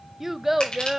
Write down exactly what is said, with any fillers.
You go, girl.